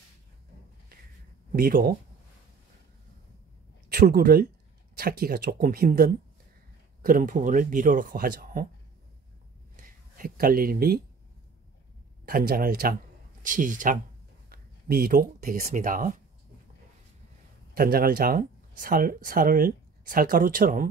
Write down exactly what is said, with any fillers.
미로 출구를 찾기가 조금 힘든 그런 부분을 미로라고 하죠. 헷갈릴 미, 단장할 장, 치장, 미로 되겠습니다. 단장할 장, 살, 살을 쌀가루처럼